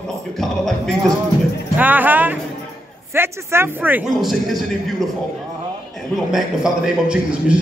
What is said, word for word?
Off your collar like me. Uh-huh. Set yourself free. We're going to sing Isn't It Beautiful? Uh-huh. And we're going to magnify the name of Jesus.